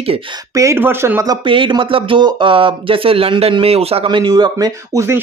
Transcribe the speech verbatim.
ठीक है। Paid version मतलब पेड मतलब जो जैसे लंदन में, ओसाका में, न्यूयॉर्क में उस दिन